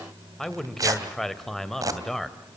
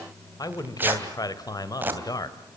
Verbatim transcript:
I wouldn't care to try to climb up in the dark.